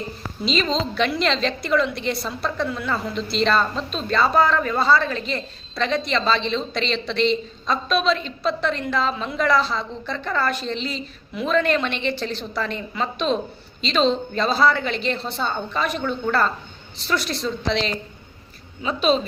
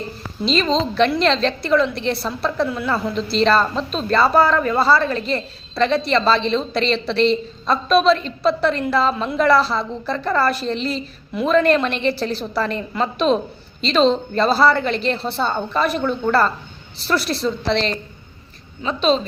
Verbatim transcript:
ನೀವು ಗಣ್ಯ ವ್ಯಕ್ತಿಗಳೊಂದಿಗೆ ಸಂಪರ್ಕವನ್ನು ಹೊಂದುತ್ತೀರಾ ಮತ್ತು ವ್ಯಾಪಾರ ವ್ಯವಹಾರಗಳಿಗೆ ಪ್ರಗತಿಯ ಬಾಗಿಲು ತೆರೆಯುತ್ತದೆ. ಅಕ್ಟೋಬರ್ ಇಪ್ಪತ್ತರಿಂದ ಮಂಗಳ ಹಾಗೂ ಕರ್ಕ ರಾಶಿಯಲ್ಲಿ ಮೂರನೇ ಮನೆಗೆ ಚಲಿಸುತ್ತಾನೆ ಮತ್ತು ಇದು ವ್ಯವಹಾರಗಳಿಗೆ ಹೊಸ ಅವಕಾಶಗಳು ಕೂಡ ಸೃಷ್ಟಿಸುತ್ತದೆ ಮತ್ತು